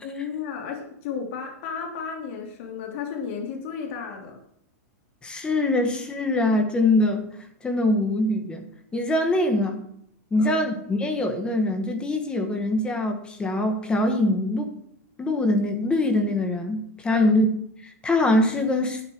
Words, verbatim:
哎呀，而且九八八八年生的，他是年纪最大的。是啊，是啊，真的真的无语。你知道那个？你知道嗯，里面有一个人，就第一季有个人叫朴朴槿禄禄的那绿的那个人，朴槿嗯，惠，他好像是个是